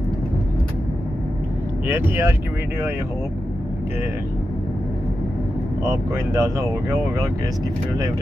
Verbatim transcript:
ये थी आज की वीडियो। आई होप कि आपको अंदाज़ा हो गया होगा कि इसकी फ्यूल